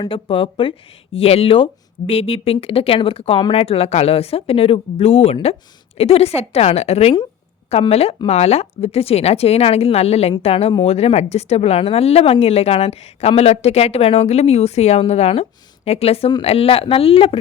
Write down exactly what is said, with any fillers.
ഉണ്ട് purple, yellow, baby pink, ഇതൊക്കെയാണ് ഇവർക്ക് കോമൺ ആയിട്ടുള്ള കളേഴ്സ്. പിന്നെ ഒരു ബ്ലൂ ഉണ്ട്. ഇതൊരു സെറ്റാണ്. റിംഗ്, കമ്മൽ, മാല വിത്ത് ചെയിൻ. ആ ചെയിൻ ആണെങ്കിൽ നല്ല ലെങ്ത് ആണ്. മോതിരം അഡ്ജസ്റ്റബിൾ ആണ്. നല്ല ഭംഗിയല്ലേ കാണാൻ. കമ്മൽ ഒറ്റയ്ക്കായിട്ട് വേണമെങ്കിലും യൂസ് ചെയ്യാവുന്നതാണ്. നെക്ലസും എല്ലാം നല്ല